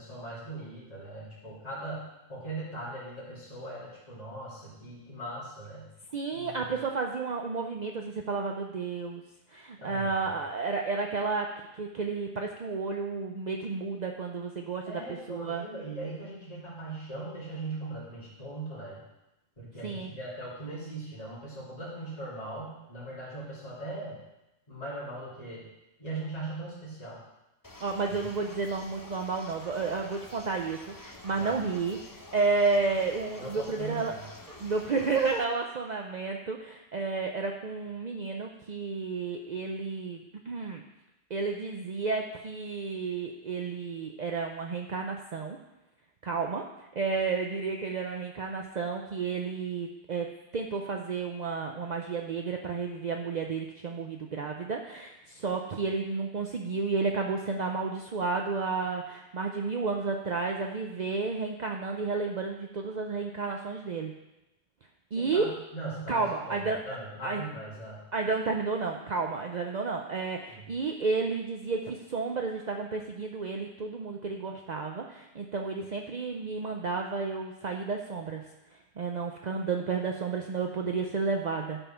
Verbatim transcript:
pessoa mais bonita, né, tipo, cada qualquer detalhe ali da pessoa era tipo: "Nossa, que que massa", né. Sim, a E pessoa fazia uma um movimento, assim, você falava: "Meu Deus", Aham. ah, era era aquela que aquele parece que o olho meio que muda quando você gosta da É, pessoa. imagina, e aí que a gente vê que a paixão deixa a gente completamente tonto, né, porque a gente Sim. vê até o que não existe, né, uma pessoa completamente normal, na verdade uma pessoa até mais normal do que e a gente acha tão especial. Ó, mas eu não vou dizer nor muito normal não, vo eu vou te contar isso, mas não Tá. ri. Eh, o Não meu posso primeiro rela rir. o meu primeiro relacionamento, eh, era com um menino que ele ele dizia que ele era uma reencarnação. Calma, eh, eu diria que ele era uma reencarnação, que ele, eh, tentou fazer uma uma magia negra pra reviver a mulher dele que tinha morrido grávida, só que ele não conseguiu e ele acabou sendo amaldiçoado há mais de mil anos atrás a viver reencarnando e relembrando de todas as reencarnações dele. Você tá E não, você tá me calma, zoando. ainda Hã, fale ai mais, hã. ainda não terminou não, calma, ainda não terminou não. Eh, Hum. e ele dizia que sombras estavam perseguindo ele e todo mundo que ele gostava, então ele sempre me mandava eu sair das sombras, eh, não ficar andando perto das sombras, senão eu poderia ser levada.